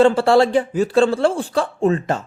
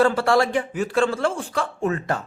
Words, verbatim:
कर्म पता लग गया। व्युत कर्म मतलब उसका उल्टा।